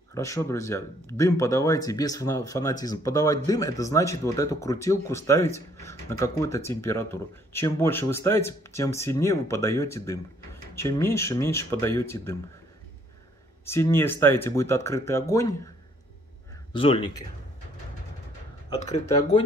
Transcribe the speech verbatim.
Хорошо, друзья. Дым подавайте без фанатизма. Подавать дым, это значит вот эту крутилку ставить на какую-то температуру. Чем больше вы ставите, тем сильнее вы подаете дым. Чем меньше, меньше подаете дым. Сильнее ставите, будет открытый огонь. Зольники. Открытый огонь.